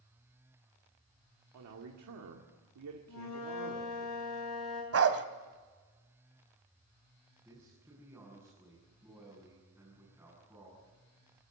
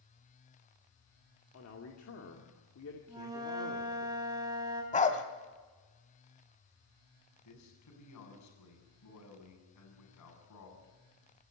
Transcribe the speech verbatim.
On our return, we had a camp of our own. This can be done safely, loyally, and without fraud.